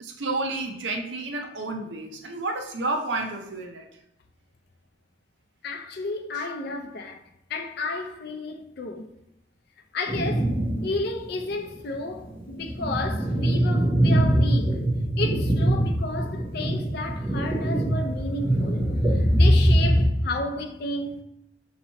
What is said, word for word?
slowly, gently, in our own ways. And what is your point of view in it? Actually, I love that, and I feel it too. I guess healing isn't slow because we were we are weak. It's slow because the things that hurt us were meaningful. They shaped how we think,